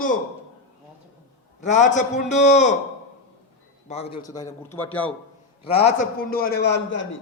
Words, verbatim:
రాచపుండు బాగా తెలుసు దాన్ని గుర్తుపట్టావు రాచపుండు అనేవాళ్ళు దాన్ని